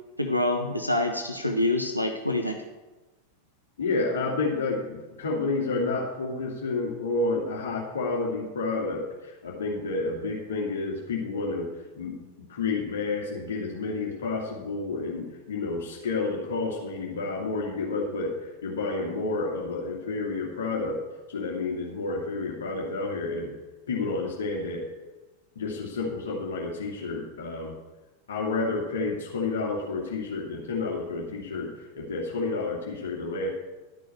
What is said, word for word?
to grow besides just reviews? Like, what do you think? Yeah, I think that companies are not focusing on a high quality product. I think that a big thing is people want to create mass and get as many as possible, and you know, scale the cost. When you buy more, you get less, but you're buying more of an inferior product. So that means there's more inferior products out here, and people don't understand that. Just as simple something like a T-shirt. Um, I'd rather pay twenty dollars for a T-shirt than ten dollars for a T-shirt. If that twenty dollar T-shirt can last